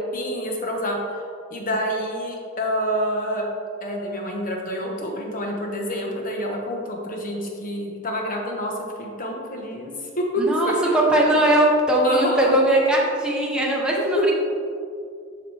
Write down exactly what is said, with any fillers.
pinhas pra usar. E daí, uh, é, minha mãe engravidou em outubro, então ali por dezembro, daí ela contou pra gente que tava grávida. Nossa, eu fiquei tão feliz. Nossa, o Papai Noel tão lindo, pegou minha cartinha, mas não brinca.